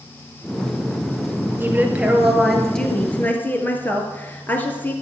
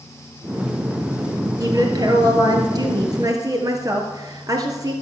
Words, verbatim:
Even if parallel lines do meet, and I see it myself, I shall seek